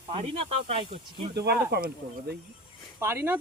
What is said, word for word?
পারি না তাও ট্রাই করছি। কি উল্টো পাল্টা কমেন্ট করবো দেখি। পারি না